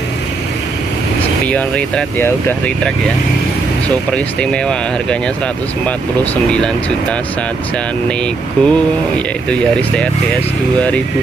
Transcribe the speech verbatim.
Spion retread ya, udah retread ya. Super istimewa, harganya seratus empat puluh sembilan juta saja, nego, yaitu Yaris T R D S dua ribu